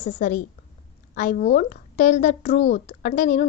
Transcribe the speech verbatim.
necessary. I won't tell the truth అంటే నేను